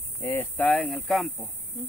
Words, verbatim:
está en el campo.